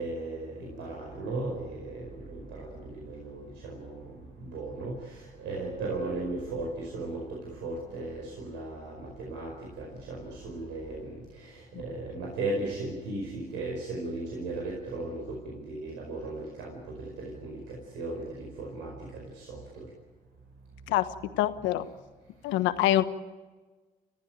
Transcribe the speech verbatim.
eh, impararlo, e l'ho imparato a un livello, diciamo, buono, eh, però non è il mio forte, sono molto più forte sulla matematica, diciamo, sulle eh, materie scientifiche, essendo ingegnere elettronico, quindi lavoro nel campo delle telecomunicazioni, dell'informatica, del software. Caspita, però, è una, è un...